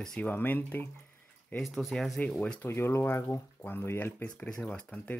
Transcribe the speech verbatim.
sucesivamente. Esto se hace o esto yo lo hago cuando ya el pez crece bastante